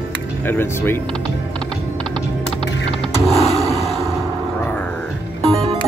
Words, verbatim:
That'd have been sweet.